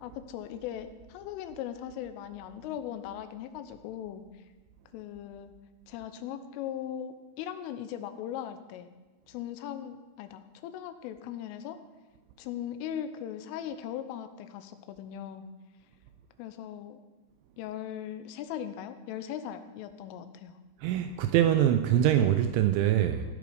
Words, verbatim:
아, 그쵸. 이게 한국인들은 사실 많이 안 들어본 나라긴 해가지고, 그, 제가 중학교 일 학년 이제 막 올라갈 때, 중삼, 아니다, 초등학교 육 학년에서 중일 그 사이 겨울방학 때 갔었거든요. 그래서 열세 살인가요? 열세 살이었던 것 같아요. 그때면은 굉장히 어릴 때인데